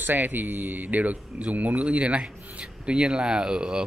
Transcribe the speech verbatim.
xe thì đều được dùng ngôn ngữ như thế này. Tuy nhiên là ở